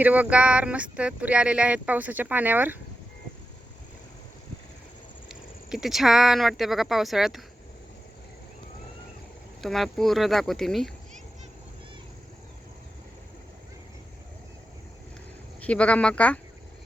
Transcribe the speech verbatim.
हिरवगार मस्त तुरी आलेल्या आहेत पावसाच्या पाण्यावर. किती छान वाटते बघा पावसाळ्यात. तुम्हाला पूर्ण दाखवते मी. ही बघा मका